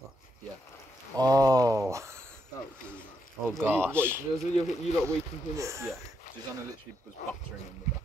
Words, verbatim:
Yeah. Oh. That was really bad. Oh gosh. What, you, what, you lot waking him up? Yeah. Susanna literally was battering him with that.